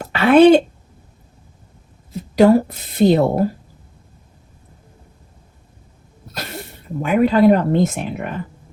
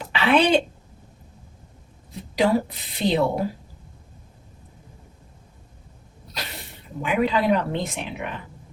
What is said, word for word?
I don't feel... Why are we talking about me, Sandra?